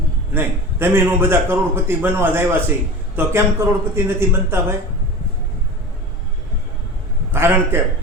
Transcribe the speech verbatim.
નહીં. તમે હું બધા કરોડપતિ બનવા જ આવ્યા છે, તો કેમ કરોડપતિ નથી બનતા ભાઈ? કારણ કે